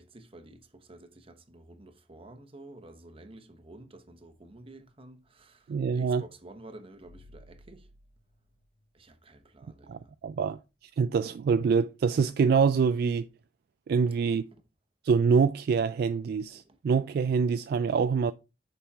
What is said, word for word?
witzig, weil die Xbox tatsächlich hat so eine runde Form so oder so länglich und rund, dass man so rumgehen kann. Die Ja, Xbox One war dann, glaube ich, wieder eckig. Ich habe keinen Plan, Digga. aber ich finde das voll blöd. Das ist genauso wie irgendwie so Nokia-Handys. Nokia-Handys haben ja auch immer